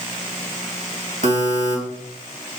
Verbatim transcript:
(no speech)